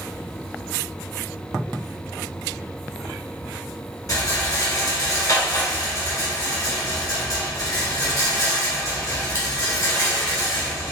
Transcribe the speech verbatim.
(no speech)